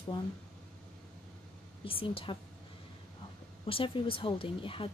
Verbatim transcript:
one. He seemed to have... Whatever he was holding, it had